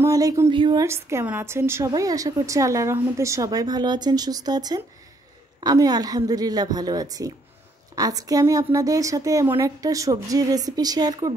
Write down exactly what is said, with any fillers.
আসসালামু ভিউয়ার্স, কেমন আছেন সবাই? আশা করছি আল্লাহর রহমতে সবাই ভালো আছেন, সুস্থ আছেন। আমি আলহামদুলিল্লাহ ভালো আছি। আজকে আমি আপনাদের সাথে এমন একটা সবজির রেসিপি শেয়ার করব